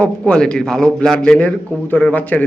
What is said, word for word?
top কোয়ালিটির ভালো blood লাইনের কবুতরের বাচ্চা